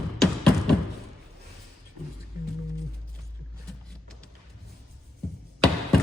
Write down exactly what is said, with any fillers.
(no speech)